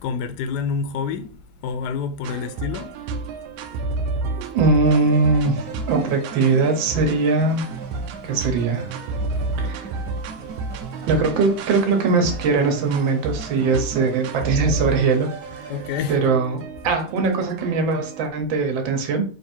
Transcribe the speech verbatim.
convertirla en un hobby o algo por el estilo? Mm, otra actividad sería... ¿Qué sería? Yo creo que, creo que lo que más quiero en estos momentos sí es eh, patinar sobre hielo. Okay. Pero, ah, una cosa que me llama bastante la atención